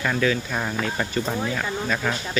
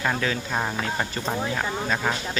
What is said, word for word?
การเดินทางในปัจจุบันเนี่ยนะคะเป็น